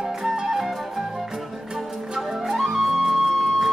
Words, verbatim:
(no speech)